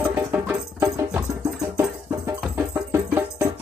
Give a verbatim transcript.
(no speech)